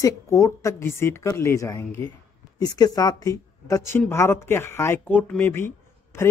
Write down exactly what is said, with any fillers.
से कोर्ट तक घसीट कर ले जाएंगे। इसके साथ ही दक्षिण भारत के हाई कोर्ट में भी